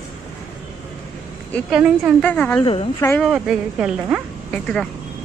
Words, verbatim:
ఇక్కడ నుంచి అంటే చాలా దూరం ఫ్లైఓవర్ దగ్గరికి వెళ్దామా ఎటురా